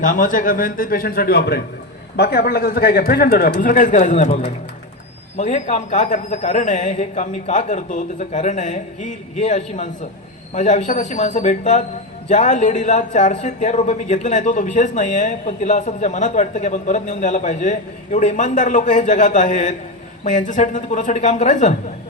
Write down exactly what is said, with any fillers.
कामाच्या कमी ते पेशंटसाठी वापरायचं, बाकी आपण लगायचं काय काय पेशंटसाठी वापर, दुसरं काहीच करायचं नाही आपल्याला. मग हे काम का करण्याचं कारण आहे, हे काम मी का करतो त्याचं कारण आहे ही हे अशी माणसं माझ्या आयुष्यात अशी माणसं भेटतात ज्या लेडीला चारशे तेरा रुपये मी घेतले नाही तो तो विषयच नाही आहे, पण तिला असं त्याच्या मनात वाटतं की आपण परत नेऊन द्यायला पाहिजे. एवढे इमानदार लोक हे जगात आहेत, मग यांच्यासाठी ना कोणासाठी काम करायचं.